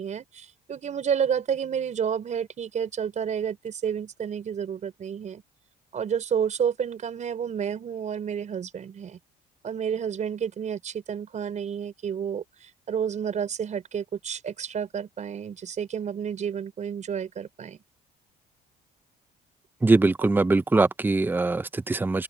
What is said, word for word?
है, क्योंकि मुझे लगा था कि मेरी जॉब है, ठीक है, चलता रहेगा, इतनी सेविंग्स करने की ज़रूरत नहीं है। और जो सोर्स ऑफ इनकम है वो मैं हूँ और मेरे हस्बैंड हैं। और मेरे हस्बैंड की इतनी अच्छी तनख्वाह नहीं है कि वो रोज़मर्रा से हट के कुछ एक्स्ट्रा कर पाएँ, जिससे कि हम अपने जीवन को एन्जॉय कर पाएँ। जी, बिल्कुल, मैं बिल्कुल आपकी अ, स्थिति समझ